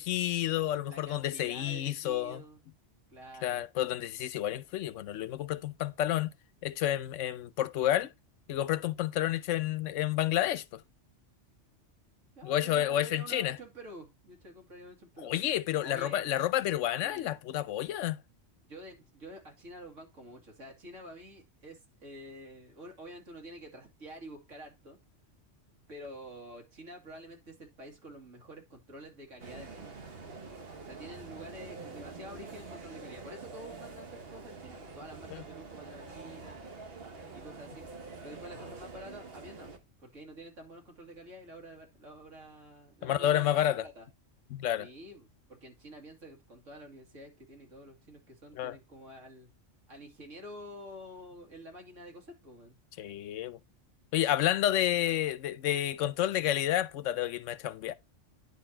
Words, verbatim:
elegido, a lo mejor La dónde se calidad del hizo. tejido, claro. Claro, pero donde sí se igual influye. Bueno, lo mismo compraste un pantalón hecho en, en Portugal y compraste un pantalón hecho en, en Bangladesh, pues. O No, hecho, yo o hecho en compraría una China. opción Perú. Yo te compraría una opción Perú. Oye, pero la ropa, Oye, la ropa peruana es la puta polla. yo, de, yo a China los banco mucho. O sea, China para mí es. Eh, un- obviamente uno tiene que trastear y buscar harto. Pero China probablemente es el país con los mejores controles de calidad del mundo. O sea, tienen lugares demasiado brígidos en control de calidad. Por eso todos mandan hacer cosas en China. Todas las marcas de lujo mandan a China y cosas así. Pero después las cosas más baratas a Vietnam. Porque ahí no tienen tan buenos control de calidad y la obra, la obra, La la mano mano de de obra es más obra es más barata. barata. Claro. Sí, porque en China piensa que con todas las universidades que tiene y todos los chinos que son, tienen Claro. como al, al ingeniero en la máquina de coser, pues, weón. Sí. Po. Oye, hablando de, de, de control de calidad, puta, tengo que irme a chambear.